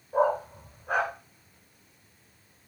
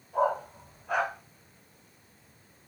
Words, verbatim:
(no speech)